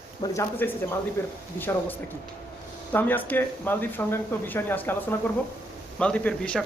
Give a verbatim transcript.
মানে জানতে চাইছি যে মালদ্বীপের ভিসার অবস্থা কী। তো আমি আজকে মালদ্বীপ সংক্রান্ত বিষয় নিয়ে আজকে আলোচনা করব। মালদ্বীপের ভিসা